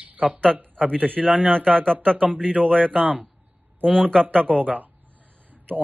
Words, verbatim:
कब तक, अभी तो शिलान्यास का कब तक कंप्लीट होगा ये काम, पूर्ण कब तक होगा।